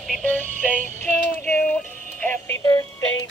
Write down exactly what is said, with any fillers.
Happy birthday to you. Happy birthday.